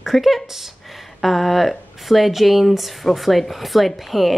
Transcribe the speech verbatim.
Cricket, uh, flared jeans or flared, flared pants.